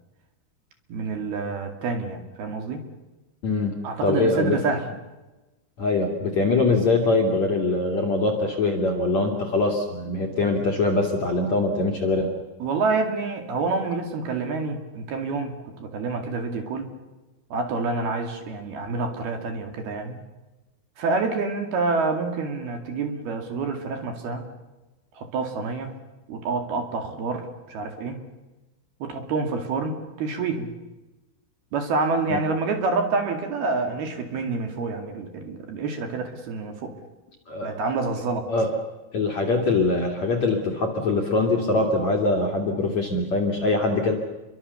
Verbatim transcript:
من التاني يعني، فاهم قصدي؟ امم اعتقد طب ان الصدر ايه؟ سهل. ايوه، بتعملهم ازاي طيب غير ال... غير موضوع التشويه ده، ولا انت خلاص يعني هي بتعمل التشويه بس اتعلمتها وما بتعملش غيرها؟ والله يا ابني، هو انا امي لسه مكلماني من كام يوم، كنت بكلمها كده فيديو كول، وقعدت اقول لها ان انا عايز يعني اعملها بطريقه تانية وكده يعني. فقالت لي ان انت ممكن تجيب صدور الفراخ نفسها، تحطها في صينيه، وتقعد تقطع خضار مش عارف ايه، وتحطهم في الفرن تشويهم. بس عمل يعني لما جيت جربت اعمل كده نشفت مني من فوق، يعني ال- ال- القشره كده تحس ان من فوق بقت عامله زي الزلط. اه، الحاجات ال- الحاجات اللي بتتحط في الفران دي بصراحه بتبقى عايزه حد بروفيشنال، فاهم؟ مش اي حد كده.